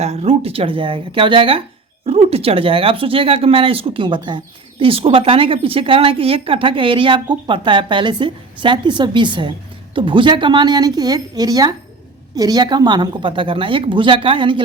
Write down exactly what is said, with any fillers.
Root चढ़ जाएगा। क्या हो जाएगा? रूट चढ़ जाएगा। आप सोचिएगा कि मैंने इसको क्यों बताया, तो इसको बताने का पीछे कारण है कि एक कट्ठा का एरिया आपको पता है पहले से सैंतीस सौ बीस है, तो भुजा का मान यानी कि एक एरिया एरिया का मान हमको पता करना है। एक भुजा का यानी कि